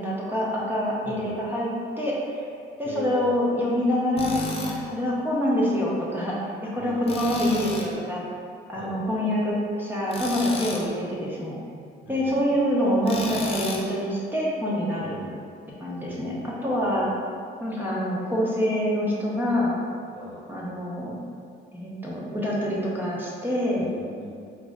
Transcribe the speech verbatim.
だとか赤入れが入って、で、それを読みながら、いや、これはこうなんですよとか、いや、これはこのままでいいんですよとか、あの、翻訳者がまた手を入れてですね。で、そういうのを何かテイストにして本になるって感じですね。あとは、なんかあの、構成の人が、あの、えっと、裏取りとかして